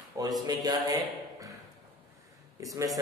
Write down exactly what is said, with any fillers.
और इसमें क्या है, इसमें